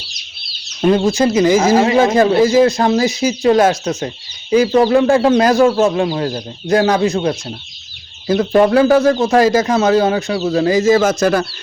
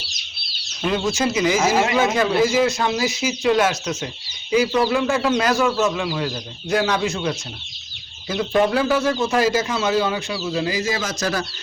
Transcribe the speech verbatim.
আপনি বুঝছেন কিনা? এই জিনিসগুলো খেয়াল, এই যে সামনে শীত চলে আসতেছে, এই প্রবলেমটা একটা মেজর প্রবলেম হয়ে যাবে যে নাভি শুকাচ্ছে না। কিন্তু প্রবলেমটা যে কোথায় এটা খামারি অনেক সময় বুঝে না। এই যে বাচ্চাটা